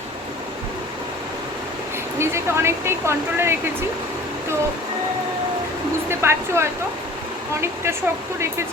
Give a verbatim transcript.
নিজেকে অনেকটাই কন্ট্রোলে রেখেছি, তো বুঝতে পারছো হয়তো অনেকটা শক্ত রেখেছি।